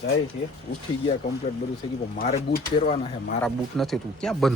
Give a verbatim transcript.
જાય છે ઉઠી ગયા કમ્પ્લીટ બધું થઈ ગયું. મારે બૂટ પહેરવાના છે, મારા બૂટ નથી. તું ક્યાં બંધ